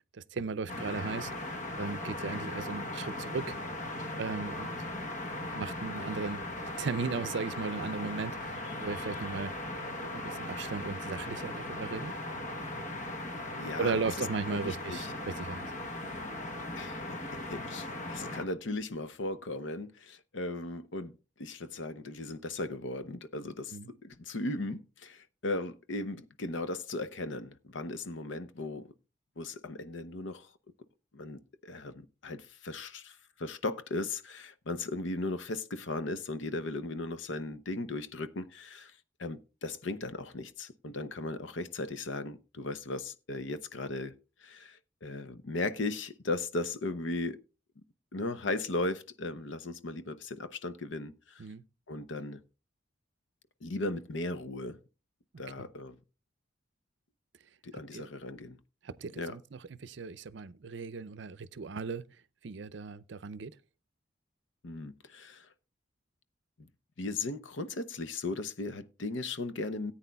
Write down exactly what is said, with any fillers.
Das Thema läuft gerade heiß, dann geht sie eigentlich eher so 'n Schritt zurück, ähm, und macht 'n anderen Termin aus, sage ich mal, 'n anderen Moment, wo wir vielleicht noch mal 'n bisschen Abstand und sachlicher darüber reden? Ja, Oder das läuft das ist manchmal richtig richtig. richtig heiß? Das kann natürlich mal vorkommen, ähm, und ich würde sagen, wir sind besser geworden, also das Mhm. zu üben, ähm, eben genau das zu erkennen. Wann ist 'n Moment, wo wo es am Ende nur noch man, ähm, halt verst verstockt ist, man's irgendwie nur noch festgefahren ist und jeder will irgendwie nur noch sein Ding durchdrücken. Ähm, das bringt dann auch nichts. Und dann kann man auch rechtzeitig sagen: „Du, weißt du was, äh, jetzt grade, äh, merke ich, dass das irgendwie, ne, heiß läuft. Ähm, lass uns mal lieber bisschen Abstand gewinnen Mhm. und dann lieber mit mehr Ruhe Okay. da, äh die an die Habt ihr Sache rangehen.“ habt ihr da Ja. sonst noch irgendwelche, ich sage mal, Regeln oder Rituale, wie ihr da da rangeht? Mhm. Wir sind grundsätzlich so, dass wir halt Dinge schon gerne